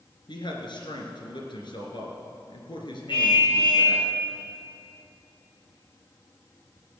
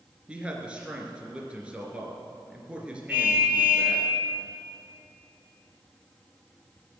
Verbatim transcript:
He had the strength to lift himself up and put his hand to his back.